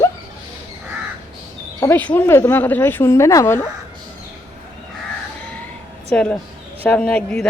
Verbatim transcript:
সবাই শুনবে তোমার কথা, সবাই শুনবে না বলো? চলো সামনে এক দিদা